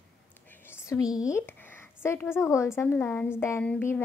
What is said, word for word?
sweet. So it was a wholesome lunch. Then we